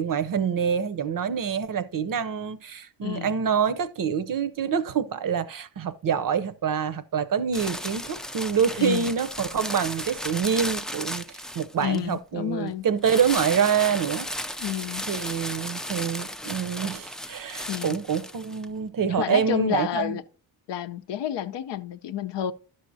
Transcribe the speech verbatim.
ngoại hình nè, hay giọng nói nè, hay là kỹ năng ừm, Ừm. ăn nói các kiểu chứ chứ nó không phải là học giỏi hoặc là hoặc là có nhiều kiến thức, ừm, đôi Ừm. khi nó còn không bằng cái tự nhiên của một bạn Ừm, học, đúng ừm, rồi. kinh tế đối ngoại ra nữa. Ừm. Thì thì, ừm, cũng Ừm. cũng không thì Nhưng hồi mà nói chung em bản là thân là làm chị thấy làm trái ngành là chuyện bình thường.